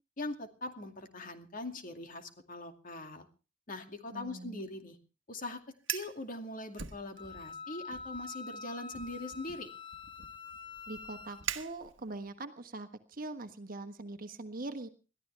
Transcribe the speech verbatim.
yang tetap mempertahankan ciri khas kota lokal. Nah, di kotamu Oh. sendiri nih, usaha kecil udah mulai berkolaborasi atau masih berjalan sendiri-sendiri? Di kotaku, kebanyakan usaha kecil masih jalan sendiri-sendiri.